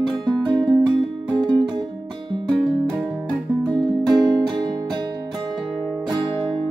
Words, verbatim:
(no speech)